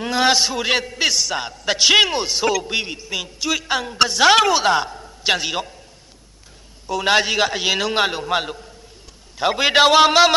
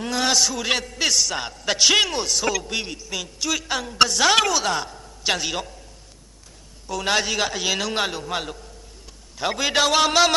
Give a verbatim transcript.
ngã số để tết sa ta chinh ngô số bị bị tiền chui ăn cái giá bộ ta chẳng gì đó cô na gì cả anh nông ngã lục mà lục thảo bị đào mà